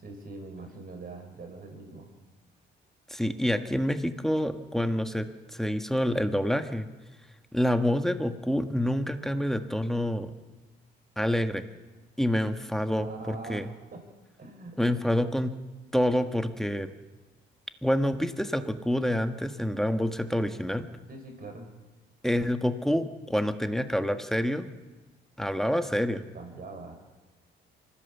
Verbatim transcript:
Sí, sí, me imagino, ya, ya no es el mismo. Sí, y aquí en México, cuando se, se hizo el, el doblaje, la voz de Goku nunca cambia de tono alegre. Y me enfadó porque me enfadó con todo porque cuando viste al Goku de antes en Dragon Ball Z original, Sí, sí, claro. el Goku cuando tenía que hablar serio, hablaba serio. Pamplaba.